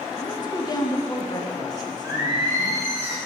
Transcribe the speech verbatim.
Let's go down before breakfast.